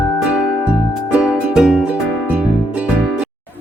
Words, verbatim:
(no speech)